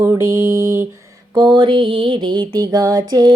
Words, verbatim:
కోరి ఈ రీతిగా చే